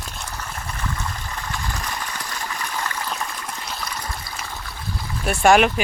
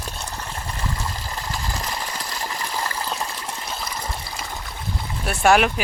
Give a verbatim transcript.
તો ચાલો